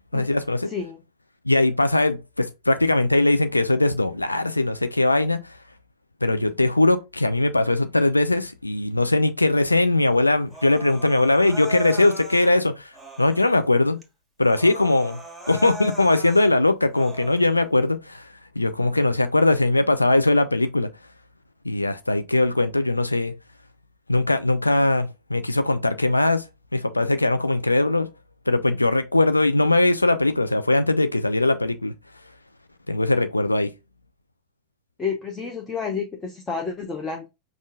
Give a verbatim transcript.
No sé si las conocen. Sí. Y ahí pasa, pues prácticamente ahí le dicen que eso es desdoblarse, no sé qué vaina. Pero yo te juro que a mí me pasó eso tres veces y no sé ni qué recé. Mi abuela, yo le pregunto a mi abuela, ve, ¿yo qué recé? ¿Usted qué era eso? No, yo no me acuerdo. Pero así como, como, como haciendo de la loca, como que no, yo no me acuerdo. Y yo como que no se acuerda, si a mí me pasaba eso de la película. Y hasta ahí quedó el cuento, yo no sé. Nunca, nunca me quiso contar qué más. Mis papás se quedaron como incrédulos. Pero pues yo recuerdo, y no me había visto la película, o sea, fue antes de que saliera la película. Tengo ese recuerdo ahí. Eh, pero sí, eso te iba a decir que te estabas desdoblando.